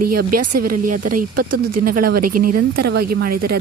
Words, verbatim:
ಈ ಅಭ್ಯಾಸವಿರಲಿ. ಅದರ ಇಪ್ಪತ್ತೊಂದು ದಿನಗಳವರೆಗೆ ನಿರಂತರವಾಗಿ ಮಾಡಿದರೆ